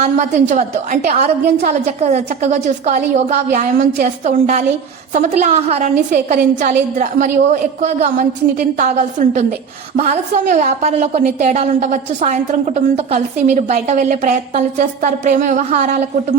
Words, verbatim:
అనుమతించవద్దు. అంటే ఆరోగ్యం చాలా చక్క చక్కగా చూసుకోవాలి, యోగా వ్యాయామం చేస్తూ ఉండాలి, సమతుల ఆహారాన్ని సేకరించాలి, మరియు ఎక్కువగా మంచినీటిని తాగాల్సి ఉంటుంది. భాగస్వామ్య వ్యాపారంలో కొన్ని తేడాలు ఉండవచ్చు. సాయంత్రం కుటుంబంతో కలిసి మీరు బయట వెళ్లే ప్రయత్నాలు చేస్తారు. ప్రేమ వ్యవహారాల కుటుంబ